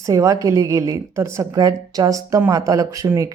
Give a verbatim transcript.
सेवा केली गेली तर सगळ्यात जास्त माता लक्ष्मी